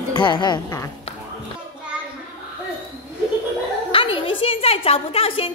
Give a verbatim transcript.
呵呵，好。啊，你们现在找不到先。